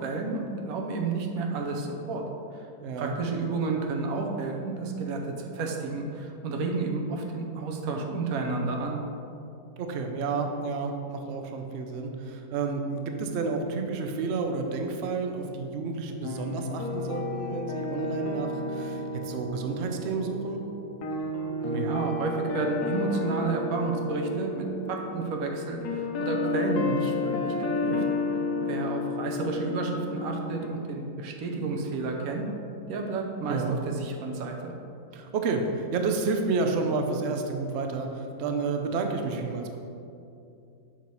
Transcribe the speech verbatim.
Quellen und glauben eben nicht mehr alles sofort. Ja. Praktische Übungen können auch helfen, das Gelernte zu festigen und regen eben oft den Austausch untereinander an. Okay, ja, ja, macht auch schon viel Sinn. Ähm, gibt es denn auch typische Fehler oder Denkfallen, auf die Jugendliche besonders achten sollten, wenn sie online nach jetzt so Gesundheitsthemen suchen? Ja, häufig werden emotionale Erfahrungsberichte mit Fakten verwechselt oder Quellen nicht wirklich geprüft. Wer auf reißerische Überschriften achtet und den Bestätigungsfehler kennt, der bleibt meist auf Ja. der sicheren Seite. Okay, ja, das hilft mir ja schon mal fürs Erste gut weiter. Dann äh, bedanke ich mich vielmals.